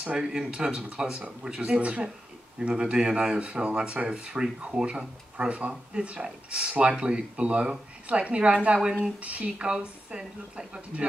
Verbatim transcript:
Say in terms of a close-up, which is That's the, right. you know, the D N A of film, I'd say a three-quarter profile. That's right. Slightly below. It's like Miranda when she goes and looks like Botticelli. Yeah.